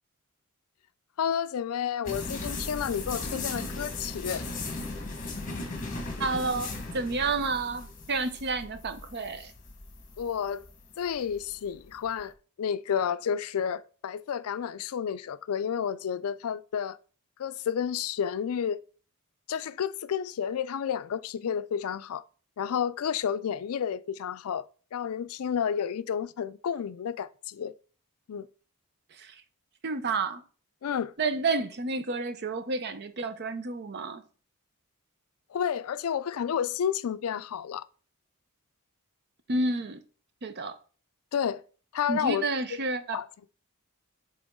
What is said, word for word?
Hello，姐妹，我最近听了你给我推荐的歌曲，Hello，怎么样呢？非常期待你的反馈。我最喜欢那个就是《白色橄榄树》那首歌，因为我觉得它的歌词跟旋律，就是歌词跟旋律，他们两个匹配的非常好，然后歌手演绎的也非常好，让人听了有一种很共鸣的感觉。嗯是吧？嗯。那那你听那歌的时候会感觉比较专注吗？会，而且我会感觉我心情变好了。嗯，是的。对，它你听让我的是